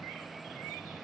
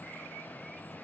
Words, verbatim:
(no speech)